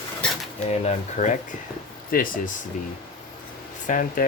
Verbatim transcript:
And I'm correct. This is the Fantech